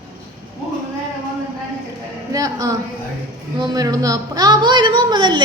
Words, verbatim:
മമ്മയോടൊന്ന് ആ പോയത് മുഹമ്മദല്ലേ?